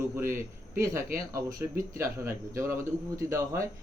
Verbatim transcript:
উপরে পেয়ে থাকেন অবশ্যই বৃত্তির আশা রাখবে। যখন আমাদের উপপত্তি দেওয়া হয়